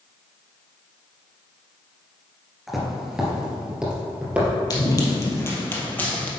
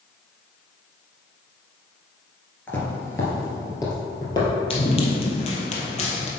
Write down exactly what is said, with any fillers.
(no speech)